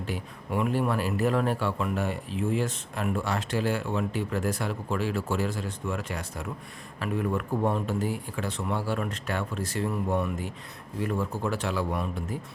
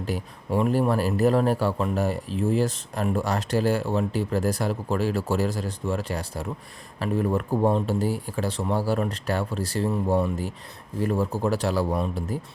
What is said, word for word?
అంటే ఓన్లీ మన ఇండియాలోనే కాకుండా యూఎస్ అండ్ ఆస్ట్రేలియా వంటి ప్రదేశాలకు కూడా వీళ్ళు కొరియర్ సర్వీస్ ద్వారా చేస్తారు. అండ్ వీళ్ళ వర్క్ బాగుంటుంది. ఇక్కడ సుమా గారు అంటే స్టాఫ్ రిసీవింగ్ బాగుంది. వీళ్ళ వర్క్ కూడా చాలా బాగుంటుంది.